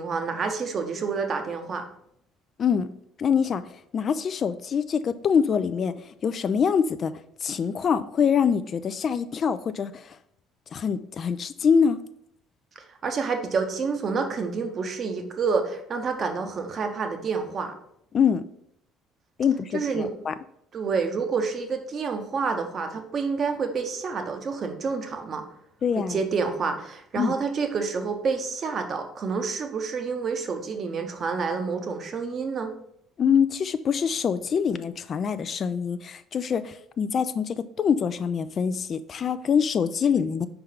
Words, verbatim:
情况，拿起手机是为了打电话。嗯，那你想拿起手机这个动作里面有什么样子的情况会让你觉得吓一跳或者很很吃惊呢？而且还比较惊悚，那肯定不是一个让他感到很害怕的电话。嗯，并不是就是电话。对，如果是一个电话的话，他不应该会被吓到，就很正常嘛。对呀，接电话，然后他这个时候被吓到，可能是不是因为手机里面传来了某种声音呢？嗯，其实不是手机里面传来的声音，就是你再从这个动作上面分析，它跟手机里面的